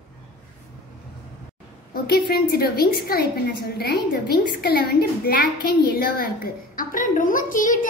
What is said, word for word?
Okay friends, இது wings colour இப்ப நான் சொல்றேன். இது விங்ஸ் கலர் வந்து black and yellow-வா இருக்கு. அப்புறம் ரொம்ப கியூட்